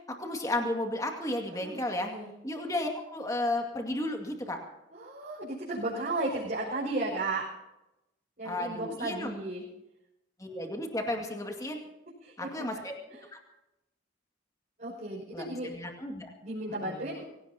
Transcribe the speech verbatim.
Aku musti ambil mobil aku ya di bengkel ya. Ya udah ya aku, eee, pergi dulu gitu, Kak. Oh, jadi terbengkalai kerjaan tadi ya, Kak? Yang Aduh, inbox iya tadi. dong. Iya, jadi siapa yang mesti ngebersihin? Aku yang masih gitu kan. Oke, itu Nggak bisa dimi bilang enggak, diminta mhm. bantuin?